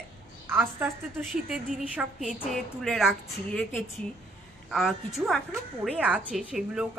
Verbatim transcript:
আস্তে আস্তে তো শীতের জিনিস সব কেচে তুলে রাখছি রেখেছি, কিছু এখনো পড়ে আছে, সেগুলো